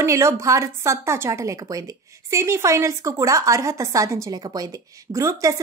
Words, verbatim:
టోర్నీలో భారత్ సత్తా చాటలేకపోయింది. సెమీఫైనల్స్ కు కూడా అర్హత సాధించలేకపోయింది. గ్రూప్ దశ